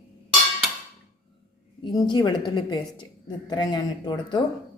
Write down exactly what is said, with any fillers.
ഇഞ്ചി വെളുത്തുള്ളി പേസ്റ്റ് ഇത് ഇത്രയും ഞാൻ ഇട്ട് കൊടുത്തു.